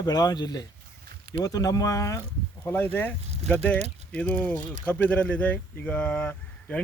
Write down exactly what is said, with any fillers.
ಬೆಳಗಾವಿ ಜಿಲ್ಲೆ. ಇವತ್ತು ನಮ್ಮ ಹೊಲ ಇದೆ, ಗದ್ದೆ, ಇದು ಕಬ್ಬು ಇದರಲ್ಲಿದೆ. ಈಗ